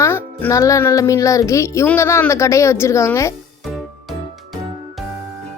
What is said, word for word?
நல்ல நல்ல மீன்லாம் இருக்குது. இவங்க தான் அந்த கடையை வச்சுருக்காங்க.